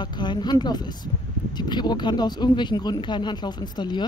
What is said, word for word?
kein Handlauf ist. Die Prerock kann aus irgendwelchen Gründen keinen Handlauf installieren.